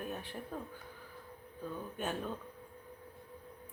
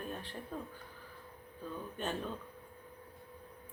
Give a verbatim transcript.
আসে তো তো গেল